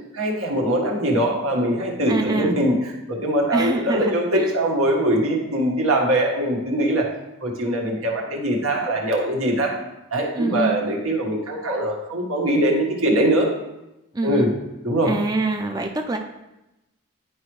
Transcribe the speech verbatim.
hay thèm một món ăn gì đó và mình hay tự À, thưởng cho à. mình một cái món ăn rất là yêu thích sau mỗi buổi đi ừm, đi làm về á, mình cứ nghĩ là "Ôi, chiều này mình thèm ăn cái gì ta, hay là nhậu cái gì ta?" Đấy, Ừm, ừm. và đến khi mà mình căng thẳng rồi không có nghĩ đến những cái chuyện đấy nữa. Ừm, ừm. Ừ, đúng rồi. À, vậy tức là